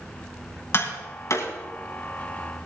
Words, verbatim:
(no speech)